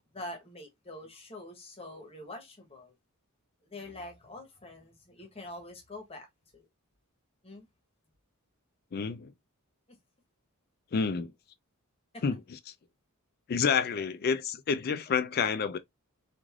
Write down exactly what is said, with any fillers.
that make those shows so rewatchable. They're like old friends you can always go back to. Mm? Mm, mm, mm. Exactly. It's a different kind of